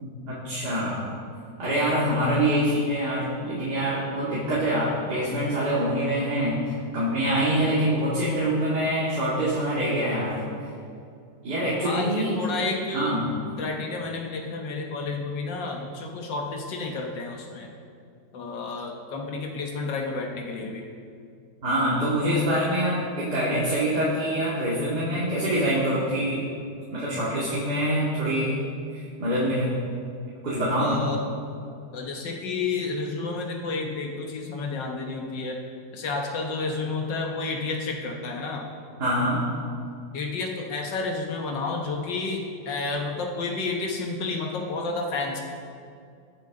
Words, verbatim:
अच्छा। अरे यार हमारा भी यही सीन है यार, लेकिन यार बहुत दिक्कत है यार, प्लेसमेंट साले हो नहीं रहे हैं। कंपनियां आई हैं लेकिन बहुत से इंटरव्यू में मैं शॉर्टलिस्ट होना रह गया यार। यार हाँ, ये एक्चुअली। थोड़ा एक हाँ। क्राइटेरिया मैंने भी देखा है मेरे कॉलेज में भी ना, बच्चों को शॉर्टलिस्ट ही नहीं करते हैं उसमें, कंपनी के प्लेसमेंट ड्राइव में बैठने के लिए भी। हाँ तो मुझे इस बारे में यार एक गाइडेंस चाहिए था कि यार रेज्यूमे में कैसे डिज़ाइन करूँ कि मतलब शॉर्टलिस्टिंग में थोड़ी मदद मिले, कुछ बताओ ना। अ, जैसे कि रिज्यूमे में देखो, एक एक दो चीज हमें ध्यान देनी होती है। जैसे आजकल जो रिज्यूमे होता है वो एटीएस चेक करता है ना। हाँ हाँ। एटीएस तो ऐसा रिज्यूमे बनाओ जो कि अ, मतलब कोई भी एटीएस सिंपली, मतलब बहुत ज्यादा फैंसी